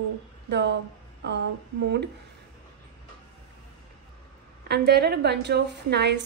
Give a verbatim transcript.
the uh, mode. And there are a bunch of nice